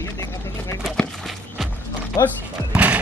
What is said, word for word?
बस